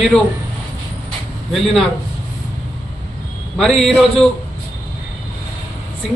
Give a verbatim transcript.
మీరు వెళ్ళినారు. మరి ఈరోజు